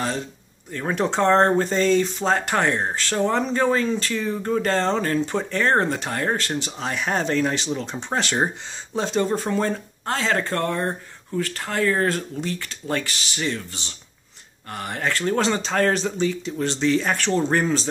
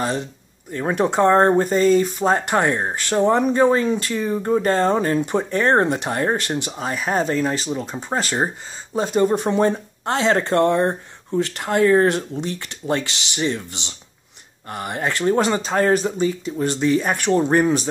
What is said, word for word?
uh, a rental car with a flat tire. So I'm going to go down and put air in the tire since I have a nice little compressor left over from when I had a car whose tires leaked like sieves. Uh, actually, it wasn't the tires that leaked, it was the actual rims that